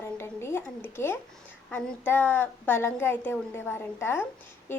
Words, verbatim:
అంటండి, అందుకే అంత బలంగా అయితే ఉండేవారంట.